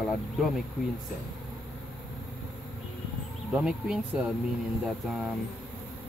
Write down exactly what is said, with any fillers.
a dummy queen cell. Dummy queen cell meaning that um,